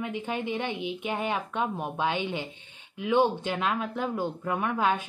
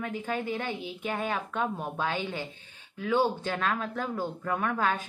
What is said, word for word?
में दिखाई दे रहा है ये क्या है आपका मोबाइल है। लोग, जना मतलब लोग, भ्रमण भाषा